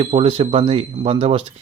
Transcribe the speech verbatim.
police సిబ్బంది బందోబస్తుకి